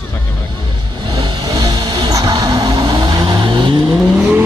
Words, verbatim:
Saque para aquí.